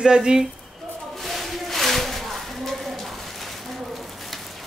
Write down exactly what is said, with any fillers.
जी